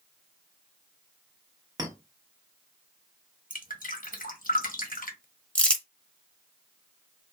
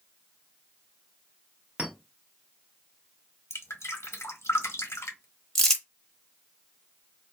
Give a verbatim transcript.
(no speech)